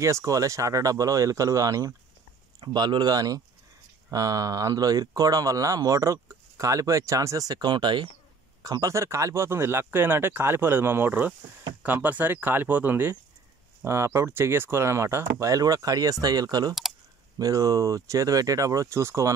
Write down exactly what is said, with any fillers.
వేసుకోవాలి. షార్టర్ డబ్బాలో ఎలుకలు కానీ బల్లులు కానీ అందులో ఇరుక్కోవడం వలన మోటార్ కాలిపోయే ఛాన్సెస్ ఎక్కువ ఉంటాయి. కంపల్సరీ కాలిపోతుంది. లక్ ఏంటంటే కాలిపోలేదు మా మోటారు, కంపల్సరీ కాలిపోతుంది. అప్పుడప్పుడు చెక్ చేసుకోవాలన్నమాట. వైర్లు కూడా కట్ చేస్తాయి ఎలుకలు. మీరు చేతి పెట్టేటప్పుడు చూసుకోవాలి.